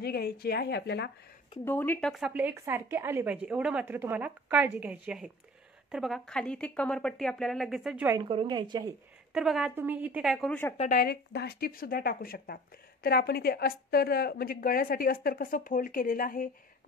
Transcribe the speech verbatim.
काळजी घ्यायची आहे आपल्याला की दोन्ही टक्स आपले एकसारखे आले पाहिजे, एवढं मात्र तुम्हाला काळजी घ्यायची आहे. तर बघा खाली इथे कमरपट्टी आपल्याला लगेच जॉईन करून घ्यायची आहे. तर बघा तुम्ही इथे काय करू शकता, डायरेक्ट दहा स्टिप सुद्धा टाकू शकता. तर आपण इथे अस्तर म्हणजे गळ्यासाठी अस्तर कसं फोल्ड केलेलं आहे